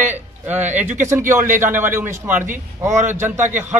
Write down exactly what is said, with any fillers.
education की ओर ले जाने वाले उमेश कुमार जी और जनता के हर